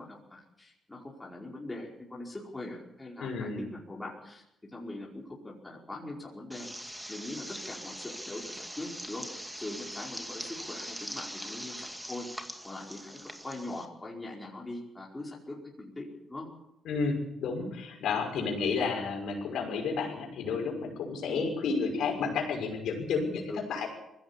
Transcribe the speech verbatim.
gặp phải nó không phải là những vấn đề liên quan đến sức khỏe hay là cái tính Ừm. mạng của bạn, thì theo mình là cũng không cần phải là quá nghiêm trọng vấn đề. Mình nghĩ là tất cả mọi chuyện đều có thể giải quyết, đúng không? Trừ những cái mà liên quan đến sức khỏe hay tính mạng thì mới nghiêm trọng thôi, còn lại thì hãy, gọi, quay nhỏ, quay nhẹ nhàng nó đi và cứ giải quyết một cách bình tĩnh, đúng không? Ừm, đúng. Đó, thì mình nghĩ là mình cũng đồng ý với bạn á, thì đôi lúc mình cũng sẽ khuyên người khác bằng cách là gì? Mình dẫn chứng những cái Ừ. thất bại.